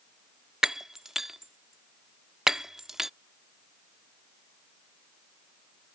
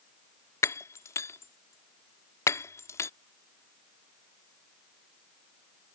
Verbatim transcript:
(no speech)